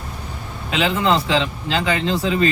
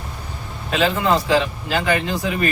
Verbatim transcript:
എല്ലാവർക്കും നമസ്കാരം. ഞാൻ കഴിഞ്ഞ ദിവസം ഒരു